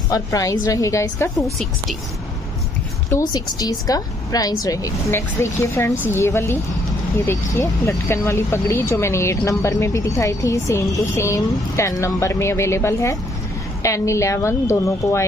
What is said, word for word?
और प्राइस रहेगा इसका टू सिक्सटी टू सिक्सटी इसका प्राइस रहेगा। नेक्स्ट देखिए फ्रेंड्स, ये वाली, ये देखिए लटकन वाली पगड़ी जो मैंने एट नंबर में भी दिखाई थी, same to same ten number में अवेलेबल है। टेन इलेवन दोनों को